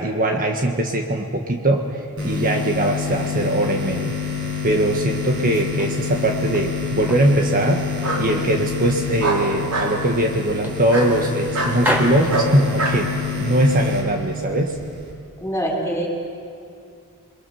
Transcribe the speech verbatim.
Igual ahí sí empecé con un poquito y ya llegaba a hacer hora y media. Pero siento que, que es esa parte de volver a empezar y el que después eh, al otro día te duelan todos los músculos, pues como que no es agradable, ¿sabes? No, es que